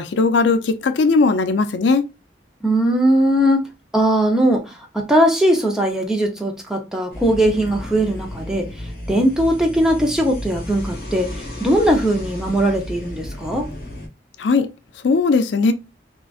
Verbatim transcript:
広がるきっかけにもなりますね。うーん、あの、新しい素材や技術を使った工芸品が増える中で、伝統的な手仕事や文化ってどんな風に守られているんですか？はい、そうですね。